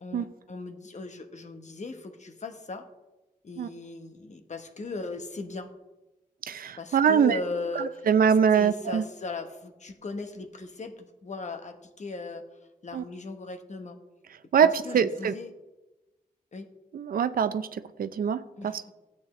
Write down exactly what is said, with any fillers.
On Mmh. on me dit, heu, je je me disais: «Il faut que tu fasses ça Mmh. et parce que, heu, c'est bien». Parce Ouais, que, mais ça, heu, c'est même, c'est heu ça ça faut que tu connaisses les préceptes pour pouvoir a appliquer, heu, la Mmh. religion correctement et Ouais, parce puis que je me c'est c'est disais oui? Ouais, pardon, je t'ai coupé, dis-moi, parce